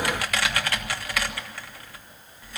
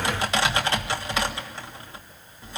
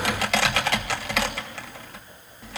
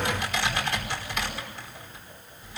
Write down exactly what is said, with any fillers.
(no speech)